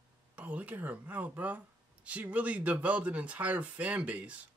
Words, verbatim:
Bro, look at her mouth, bro. She really developed an entire fan base